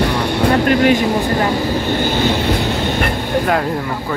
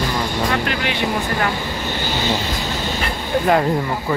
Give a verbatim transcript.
Mai približimo se, da. Da vidimo koji